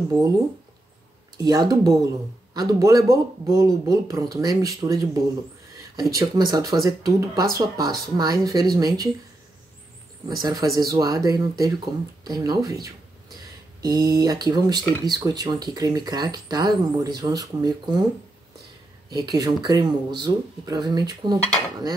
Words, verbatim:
bolo e a do bolo. A do bolo é bolo, bolo, bolo pronto, né? Mistura de bolo. A gente tinha começado a fazer tudo passo a passo, mas infelizmente começaram a fazer zoada e não teve como terminar o vídeo. E aqui vamos ter biscoitinho aqui, creme crack, tá, amores? Vamos comer com requeijão cremoso e provavelmente com Nutella, né?